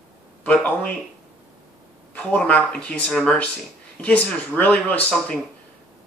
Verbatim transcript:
but only pulled them out in case of an emergency. In case there's really, really something